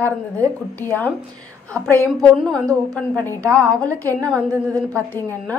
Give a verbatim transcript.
இருந்தது குட்டியாக. அப்புறம் என் பொண்ணு வந்து ஓப்பன் பண்ணிட்டா. அவளுக்கு என்ன வந்திருந்ததுன்னு பார்த்தீங்கன்னா